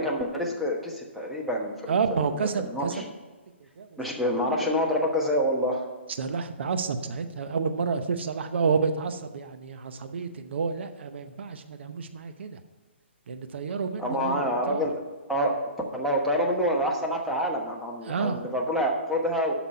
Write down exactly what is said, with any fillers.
كان باريس ك- كسب تقريبا في اه، ما هو ال- في كسب كسب الماتش. مش ب- ما اعرفش ان هو ضربات جزاء والله. صلاح تعصب ساعتها، اول مره اشوف صلاح بقى وهو بيتعصب، يعني عصبيه ان هو لا ما ينفعش ما تعملوش معايا كده، لان طيروا منه دوري اما الابطال. راجل اه طلعوا طيارة منه احسن لاعب في العالم، عن عن اه. ليفربول هياخدها.